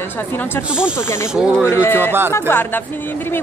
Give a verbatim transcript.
Cioè fino a un certo punto tiene pure. Solo l'ultima parte. Ma guarda, fino ai primi